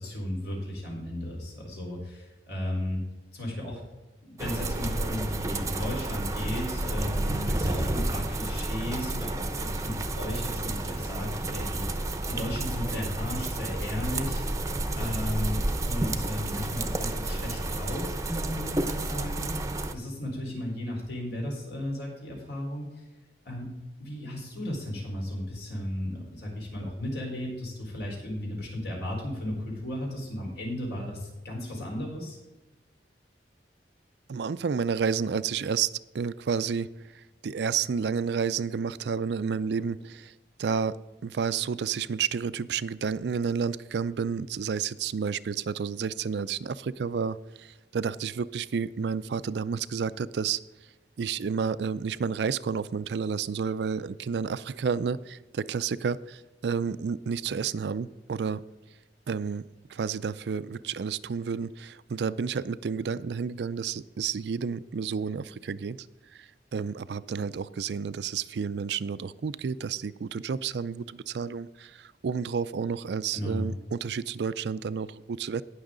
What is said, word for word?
Passion wirklich am Ende ist. Also, ähm, zum Beispiel auch, wenn es jetzt um um Deutschland geht, ähm, gibt's ja auch so 'n paar Klischees oder auch so Bräuche, wo man jetzt sagt: „Okay, die Deutschen sind sehr harsch, sehr ehrlich, ähm, und, äh, die machen auch schlecht raus“, das ist natürlich immer je nachdem, wer das, äh, sagt, die Erfahrung. Ähm, wie hast du das denn schon mal so 'n bisschen, sage ich mal, auch miterlebt, dass du vielleicht irgendwie 'ne bestimmte Erwartung für 'ne Kultur hattest und am Ende war das ganz was anderes? Am Anfang meiner Reisen, als ich erst, äh, quasi die ersten langen Reisen gemacht habe, ne, in meinem Leben, da war es so, dass ich mit stereotypischen Gedanken in ein Land gegangen bin, sei es jetzt zum Beispiel zweitausendsechzehn, als ich in Afrika war. Da dachte ich wirklich, wie mein Vater damals gesagt hat, dass ich immer, ähm, nicht mal 'n Reiskorn auf meinem Teller lassen soll, weil Kinder in Afrika, ne, der Klassiker, ähm, n nichts zu essen haben oder, ähm, quasi dafür wirklich alles tun würden. Und da bin ich halt mit dem Gedanken dahin gegangen, dass es jedem so in Afrika geht, ähm, aber habe dann halt auch gesehen, ne, dass es vielen Menschen dort auch gut geht, dass die gute Jobs haben, gute Bezahlung, obendrauf auch noch als, Genau. ähm, Unterschied zu Deutschland dann auch gutes Wett